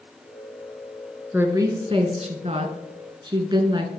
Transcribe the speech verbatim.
For a brief space she thought. She'd been like